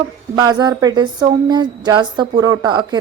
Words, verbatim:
बाजारपेठेत सौम्य जास्त पुरवठा अखेर